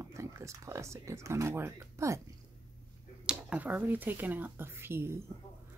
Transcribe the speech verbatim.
I don't think this plastic is gonna work, but I've already taken out a few